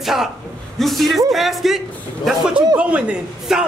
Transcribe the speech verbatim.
Top. You see this casket? That's what you going in.